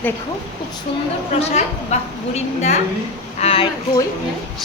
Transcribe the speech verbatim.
দেখো খুব সুন্দর প্রসাদ বা গুরিন্দা আর খই